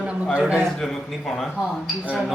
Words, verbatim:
ਨਮਕ ਜਿਹੜਾ ਆਇਓਡਾਈਜ਼ਡ ਨਮਕ ਨਹੀਂ ਪਾਉਣਾ। ਹਾਂ